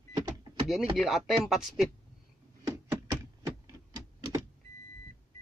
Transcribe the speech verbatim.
Dia ini gear A T empat speed.